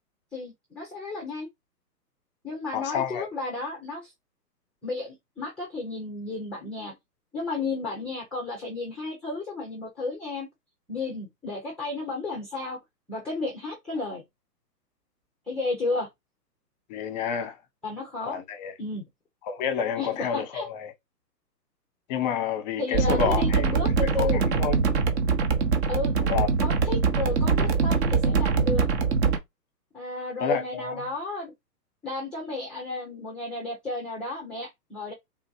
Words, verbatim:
Thì nó sẽ rất là nhanh. Nhưng mà Học nói xong rồi. trước là đó, nó miệng, mắt á thì nhìn nhìn bản nhạc, nhưng mà nhìn bản nhạc còn lại phải nhìn hai thứ chứ không phải nhìn một thứ nha em. Nhìn để cái tay nó bấm làm sao và cái miệng hát cái lời. Thấy ghê chưa? Ghê nha. Và nó khó. Bản này ừ. Không biết là em có theo được không này. Nhưng mà vì thì cái sơ đỏ thì mình phải cố gắng thôi. Ừ, và có thích rồi có quyết tâm thì sẽ làm được. À, rồi ngày nào đó đàn cho mẹ, một ngày nào đẹp trời nào đó, mẹ ngồi đây.